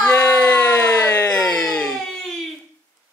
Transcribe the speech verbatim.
Yay!